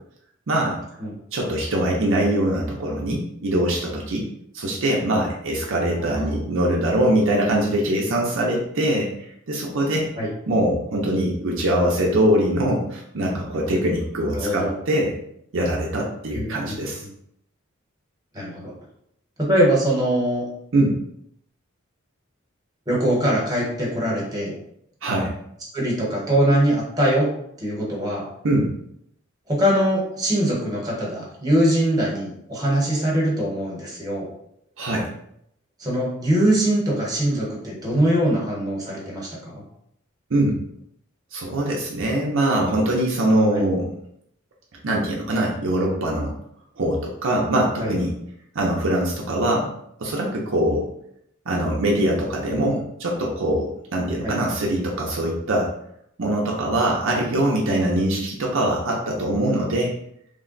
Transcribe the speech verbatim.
まあ、うん。ちょっと人がいないようなところに移動した時、そして、まあ、エスカレーターに乗るだろうみたいな感じで計算されて、で、そこではい。もうほんとに打ち合わせ通りの、なんかこうテクニックを使っなるほど。てやられたっていう感じです。なるほど。例えばそのうん。旅行から帰ってこられてはい。スリとか盗難に遭ったよっていうことはうん。他の親族の方だ、友人だにお話しされると思うんですよ。はい。その友人とか親族ってどのような反応をされてましたか？うん。そうですね。まあ、ほんとにそはい。の、なんていうのかな、ヨーロッパの方とか、まあ、はい。特にあのフランスとかは、おそらくこう、あのメディアとかでも、ちょっとこう、なんていうのはい。かな、スリとかそういったものとかはあるよみたいな認識とかはあったと思うので